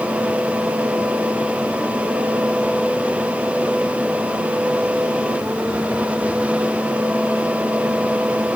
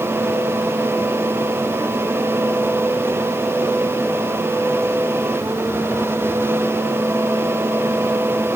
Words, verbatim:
(no speech)